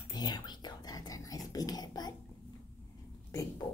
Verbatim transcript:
There we go. That's a nice big headbutt. Big boy.